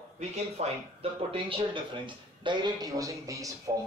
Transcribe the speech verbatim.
we can find the potential difference directly using these formulas.